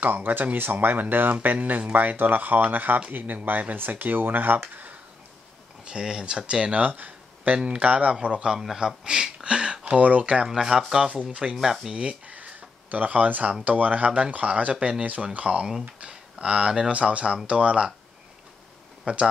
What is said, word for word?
กล่องก็จะมีสองใบเหมือนเดิมเป็นหนึ่งใบตัวละครนะครับอีกหนึ่งใบเป็นสกิลนะครับโอเคเห็นชัดเจนเนอะเป็นการ์ดแบบโฮโลแกรมนะครับโฮโลแกรมนะครับก็ฟุ้งฟริ้งแบบนี้ตัวละครสามตัวนะครับด้านขวาก็จะเป็นในส่วนของอ่าไดโนเสาร์สามตัวหลักประจำ